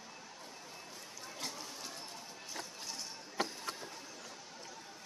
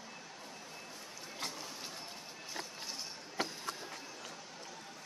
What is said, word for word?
(no speech)